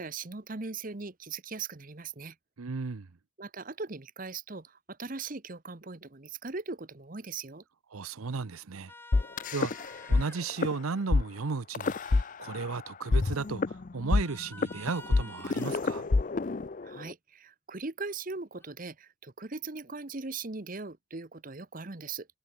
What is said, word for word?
ら詩の多面性に気づきやすくなりますね。うん。また、後で見返すと、新しい共感ポイントが見つかるということも多いですよ。あ、そうなんですね。では、同じ詩を何度も読むうちに、これは特別だと思える詩に出会うこともありますか？はい。繰り返し読むことで、特別に感じる詩に出会うということはよくあるんです。